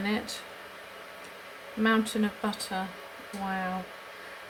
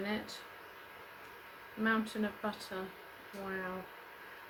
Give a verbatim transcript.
it. Mountain of butter. Wow.